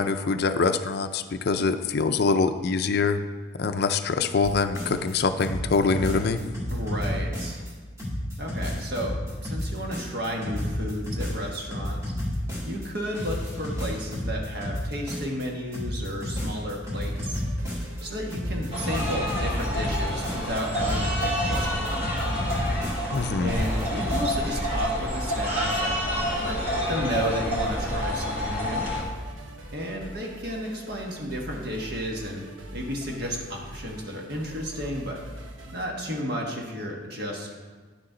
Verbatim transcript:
new foods at restaurants because it feels a little easier and less stressful than cooking something totally new to me. Right. Okay, so since you want to try new foods at restaurants, you could look for places that have tasting menus or smaller plates so that you can sample different dishes without having to pick tasting one. And you can also just talk with the staff, let them know that you want to try something new. And they can explain some different dishes and maybe suggest options that are interesting, but not too much if you're just